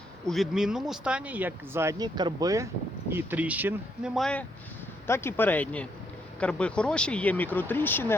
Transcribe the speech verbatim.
у відмінному стані, як задні карби, і тріщин немає, так і передні. Карби хороші, є мікротріщини,